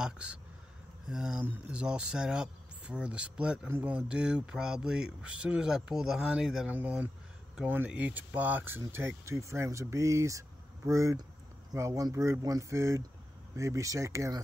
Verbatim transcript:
box um, is all set up for the split I'm going to do. Probably as soon as I pull the honey, then I'm going to go into each box and take two frames of bees, brood, well, one brood, one food, maybe shake in a